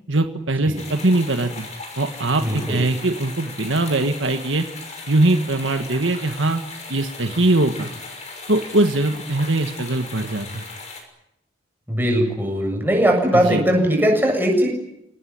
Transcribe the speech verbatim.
जो आपको पहले से कभी नहीं पता थी और आपने क्या है कि उनको बिना वेरीफ़ाई किए यूँ ही प्रमाण दे दिया कि हाँ, ये सही होगा, तो उस जगह पे कहीं न कहीं स्ट्रगल बढ़ जाता है। बिल्कुल। नहीं, आपकी बात जी, एकदम ठीक है। अच्छा, एक चीज़